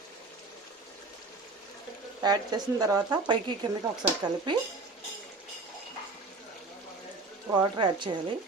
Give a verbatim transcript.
Add చేసిన తర్వాత పైకి కిందకి ఒకసారి కలిపి వాటర్ యాడ్ చేయాలి.